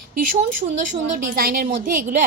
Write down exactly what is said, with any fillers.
ভীষণ সুন্দর সুন্দর ডিজাইনের মধ্যে এগুলো